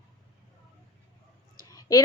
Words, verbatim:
এর